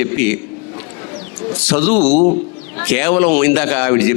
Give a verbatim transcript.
చెప్పి చదువు కేవలం ఇందాక ఆవిడ